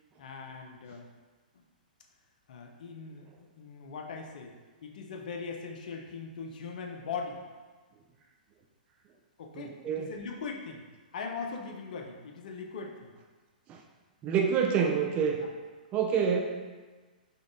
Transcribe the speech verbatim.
and uh, uh, in, in what I say, it is a very essential thing to human body. Okay, it is a liquid thing. I am also giving you a hint. It is a liquid thing. Liquid thing, okay. Okay.